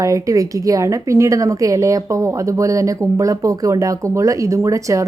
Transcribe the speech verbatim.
വഴറ്റി വെക്കുകയാണ്. പിന്നീട് നമുക്ക് ഇലയപ്പമോ അതുപോലെ തന്നെ കുമ്പിളപ്പമോ ഒക്കെ ഉണ്ടാക്കുമ്പോൾ ഇതും കൂടെ ചേർത്ത്